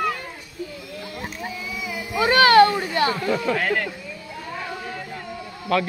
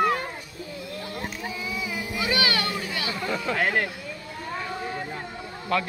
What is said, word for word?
उड़ गया।